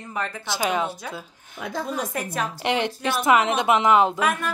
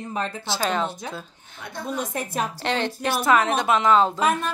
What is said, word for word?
bardak alttan olacak. Bunu set yaptım. Evet, bir tane de bana aldım. Benden